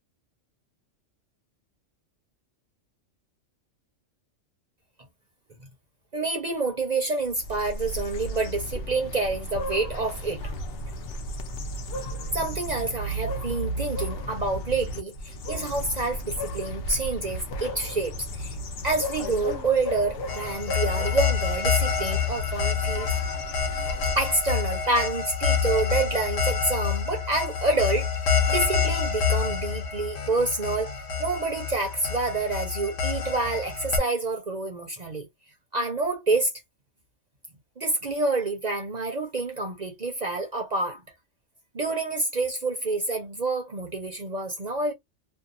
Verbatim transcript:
Maybe motivation inspires us only, but discipline carries the weight of it. Something else I have been thinking about lately is how self discipline changes its shapes. As we grow older and we are younger, discipline often feels external parents, teacher, deadlines, exam. But as adult, discipline become deeply personal. Nobody checks whether as you eat well, exercise, or grow emotionally. I noticed this clearly when my routine completely fell apart. During a stressful phase at work, motivation was now